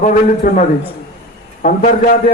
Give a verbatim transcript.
వెళ్ళుచున్నది. అంతర్జాతీయ